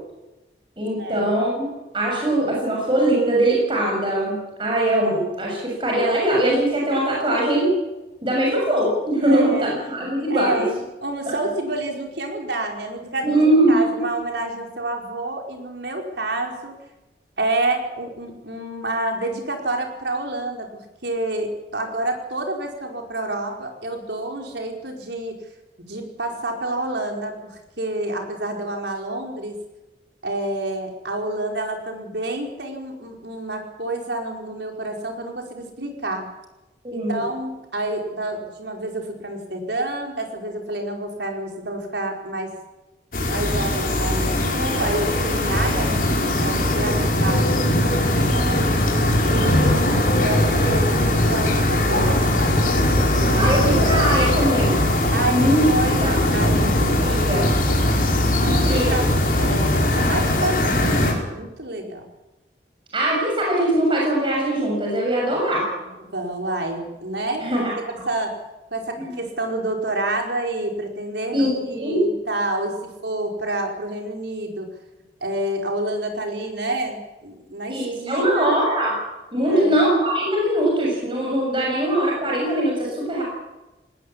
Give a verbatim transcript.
Então, acho, assim, uma flor linda, delicada. Ah, eu acho que ficaria legal. E a gente ia ter uma tatuagem da mesma flor. Tatuagens iguais. É, uma, só o simbolismo que ia mudar, né? No caso, hum. caso, uma homenagem ao seu avô, e no meu caso, é um, uma dedicatória para a Holanda, porque agora toda vez que eu vou para a Europa, eu dou um jeito de, de passar pela Holanda, porque apesar de eu amar Londres, é, a Holanda ela também tem um, uma coisa no, no meu coração que eu não consigo explicar. Então, aí, da última vez eu fui para Amsterdã, dessa vez eu falei, não vou ficar em Amsterdã, vou ficar mais... mais, mais, mais aí eu não fiz nada. Muito legal. Ah, quem sabe a gente não faz uma viagem juntas? Eu ia adorar. Vamos, uai, né? Com essa, com essa questão do doutorado aí, pretendendo e tal, e se for para o Reino Unido, é, a Holanda tá ali, né? Na Isso, é uma hora. Não, quarenta minutos. Não, não dá nem uma hora, quarenta minutos, é super rápido.